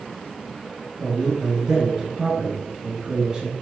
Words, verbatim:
Only an indent property can create a